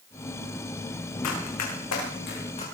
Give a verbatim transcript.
(no speech)